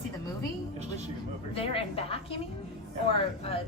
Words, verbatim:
See the movie? Just to see the movie. There and back, you mean? Yeah. Or uh,